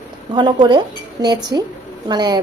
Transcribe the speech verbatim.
ঘন করে নিয়েছি, মানে